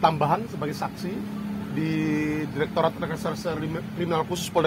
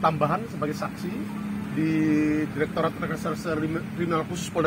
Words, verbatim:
tambahan sebagai saksi di Direktorat Reserse Kriminal Khusus Polda